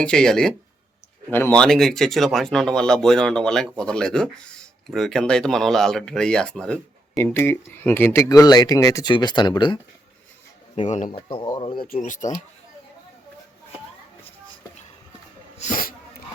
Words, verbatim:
చేయాలి కానీ మార్నింగ్ చర్చిలో ఫంక్షన్ ఉండడం వల్ల భోజనం ఉండడం వల్ల ఇంకా కుదరలేదు. ఇప్పుడు కింద అయితే మన వాళ్ళు ఆల్రెడీ రెడీ చేస్తున్నారు. ఇంటికి ఇంక ఇంటికి కూడా లైటింగ్ అయితే చూపిస్తాను ఇప్పుడు. ఇవ్వండి మొత్తం ఓవరాల్గా చూపిస్తా.